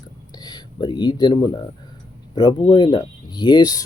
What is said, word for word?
మరి ఈ దినమున ప్రభువైన యేసు